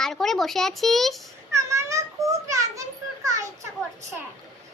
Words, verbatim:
আর করে বসে আছিস? আমার না খুব ড্রাগন ফ্রুট খাওয়ার ইচ্ছা করছে।